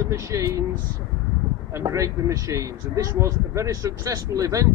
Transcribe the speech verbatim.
machines and break the machines, and this was a very successful event.